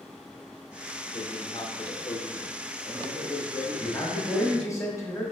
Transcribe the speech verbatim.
You have to believe, he said to her.